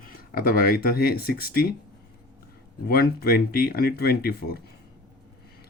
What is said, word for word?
आता बघा इथं हे सिक्स्टी, वन ट्वेंटी आणि ट्वेंटी फोर